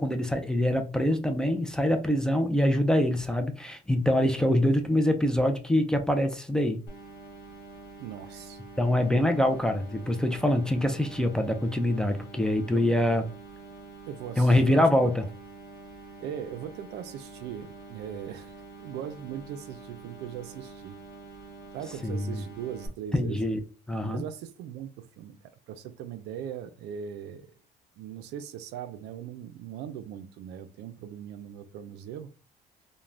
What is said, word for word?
quando ele sai, ele era preso também, e sai da prisão e ajuda ele, sabe? Então, acho que é os dois últimos episódios que, que aparece isso daí. Nossa. Então, é bem legal, cara. Depois tô te falando, tinha que assistir, ó, pra dar continuidade, porque aí tu ia Eu vou ter uma assistir. reviravolta. É, eu vou tentar assistir. É, eu gosto muito de assistir filme que eu já assisti. Sabe quando você Sim, assiste duas, três vezes? entendi. Mas eu Aham. assisto muito filme, cara. Pra você ter uma ideia, é, não sei se você sabe, né? Eu não, não ando muito, né? Eu tenho um probleminha no meu tornozelo.